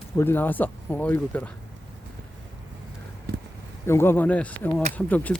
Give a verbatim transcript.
멀리 나갔어. 어, 이거 벼라. 용감하네. 영하 삼 점 칠.